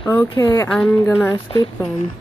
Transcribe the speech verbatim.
Okay, I'm gonna escape then.